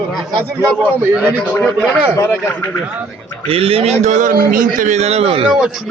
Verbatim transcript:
elli ming dollar mingta bedana bo'ldi.